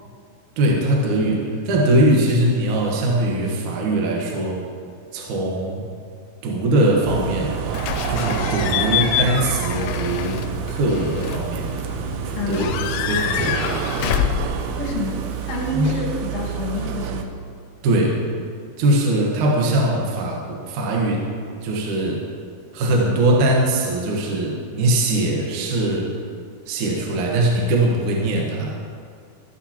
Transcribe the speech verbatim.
对，它德语，但德语其实你要相对于法语来说，从读的方面，就是读单词、读课文的方面，德语非常简单。为什么？发音是比较好的。对，就是它不像法法语，就是很多单词，就是你写是写出来，但是你根本不会念它。